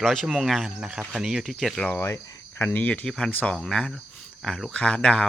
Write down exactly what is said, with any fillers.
ร้อยชั่วโมงงานนะครับคันนี้อยู่ที่เจ็ดร้อยคันนี้อยู่ที่พันสองนะอ่าลูกค้าดาว